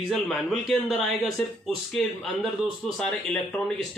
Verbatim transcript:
diesel manual के अंदर आएगा सिर्फ, उसके अंदर दोस्तों सारे इलेक्ट्रॉनिक